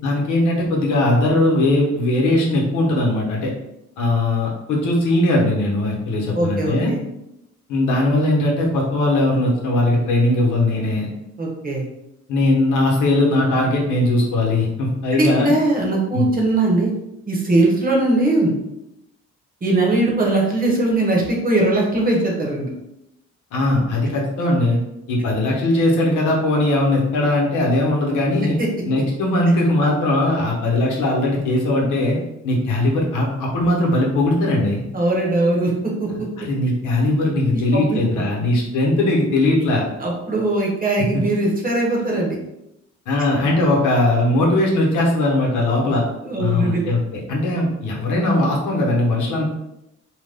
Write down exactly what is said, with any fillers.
దానికేంటంటే కొద్దిగా other way variation ఎక్కువుంటదనమాట. అంటే ఆహ్, కొంచెం సీనియర్‌ని నేను యాక్చువల్లీ ఓకే. చెప్పాలంటే. ఓకే. హ్మ్. దానివల్ల ఏంటంటే కొత్త వాళ్ళెవరైనా వచ్చినా వాళ్ళకి ట్రైనింగ్ ఇవ్వాలి నేనే. ఓకే. నేను నా సేల్, నా టార్గెట్ నేను చూసుకోవాలి. అంటే పైగా ఇక్కడ నాకు హ్మ్. చిన్న అండి. ఈ సేల్స్‌లోనండి ఈ నెల ఈడు పది లక్షలు చేసాడనుకో నెక్స్ట్ ఇంకో ఇరవై లక్షలు పెంచేత్తారండి. ఆ! అది ఖచ్చితం అండి. ఈ పది లక్షలు చేశాడు కదా! పోనీ ఏమన్నా ఇస్తాడా అంటే అదేం ఉండదు గానీ, నెక్స్ట్ మంత్‌కి మాత్రం ఆ పది లక్షలు ఆల్రెడీ చేసావంటే నీ క్యాలిబర్ అప్ అప్పుడు మాత్రం భలే పొగుడుతారండి. అవునండి. అవును. "అరె! నీ క్యాలిబర్ నీకు అప్పుడు తెలియట్లేదురా. నీ స్ట్రెంత్ నీకు తెలియట్లా." అప్పుడు ఇంకా ఇక మీరు ఇన్‌స్పైర్ అయిపోతారండి. ఆ! అంటే ఒక మోటివేషన్ వచ్చేస్తదనమాట లోపల. ఆ! అవునండి. ఓకే. ఓకే. అంటే ఎవరైనా వాస్తవం కదండీ మనుషులం